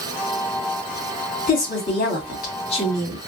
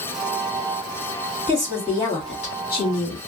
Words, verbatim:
This was the elephant, she knew.